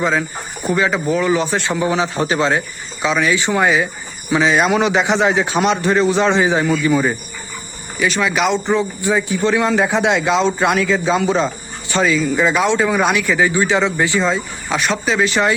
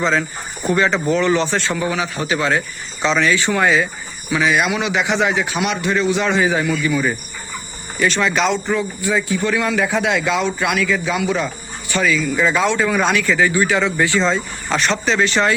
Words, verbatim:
পারেন খুবই একটা বড় লসের সম্ভাবনা হতে পারে। কারণ এই সময়ে মানে এমনও দেখা যায় যে খামার ধরে উজাড় হয়ে যায় মুরগি মরে। এই সময় গাউট রোগ কী পরিমাণ দেখা দেয়, গাউট, রানীক্ষেত, গাম্বুরা সরি গাউট এবং রানীক্ষেত এই দুইটা রোগ বেশি হয়। আর সবথেকে বেশি হয়